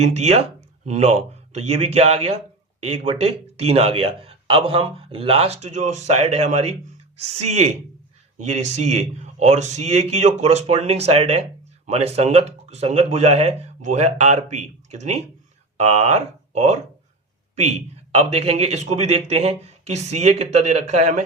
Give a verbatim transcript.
तीन तिया नौ, तो ये भी क्या आ गया, एक बटे तीन आ गया। अब हम लास्ट जो साइड है हमारी सी ए, ये सी ए, और सी ए की जो कोरस्पॉन्डिंग साइड है माने संगत संगत भुजा है वो है आर पी, कितनी, आर और पी। अब देखेंगे इसको भी देखते हैं कि सी ए कितना दे रखा है हमें,